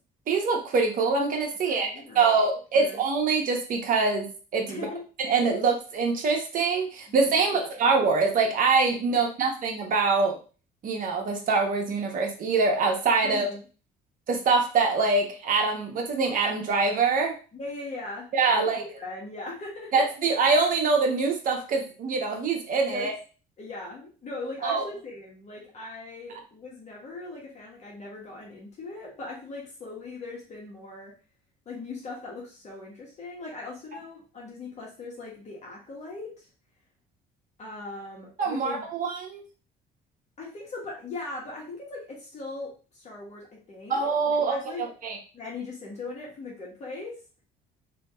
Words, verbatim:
These look pretty cool, I'm gonna see it. Mhm. So, it's Mhm. only just because it's relevant and it looks interesting. The same with Star Wars, like, I know nothing about, you know, the Star Wars universe either outside of Mhm. the stuff that, like, Adam what's his name? Adam Driver? Yeah, yeah, yeah. Yeah, He's like, good, yeah. that's the I only know the new stuff 'cause, you know, he's in it. That's yeah. No, like, actually Oh. same, like, I was never, like, a fan, like, I'd never gotten into it, but I feel like slowly there's been more, like, new stuff that looks so interesting. Like, I also know on Disney Plus there's, like, The Acolyte um, The with, like Marvel one? I think so, but yeah, but I think it's, like, it's still Star Wars, I think, but it Oh, has, okay, like, okay. Manny Jacinto in it from The Good Place.